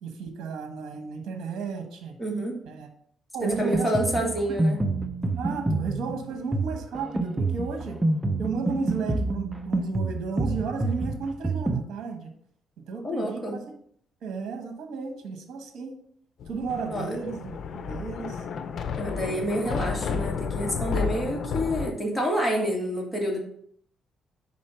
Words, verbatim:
e fica na, na internet. Uhum. É, Você fica meio falando sozinho, né? Exato, resolve as coisas muito mais rápido, porque hoje eu mando um Slack para um, um desenvolvedor às onze horas e ele me responde três horas da tarde. Então eu perdi quase... É, exatamente, eles são assim. Tudo na hora deles, deles. Daí é meio relaxo, né? Tem que responder meio que... Tem que estar online no período